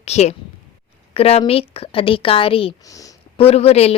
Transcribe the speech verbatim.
मुख्य क्रमिक अधिकारी पूर्व रेलवे